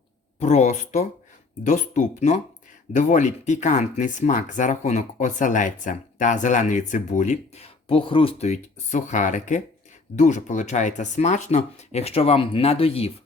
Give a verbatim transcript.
просто, доступно, доволі пікантний смак за рахунок оселедця та зеленої цибулі, похрустують сухарики, дуже виходить смачно. Якщо вам надоїв